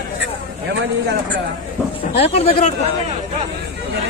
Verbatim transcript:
ఏమని కదా అక్కడ దగ్గర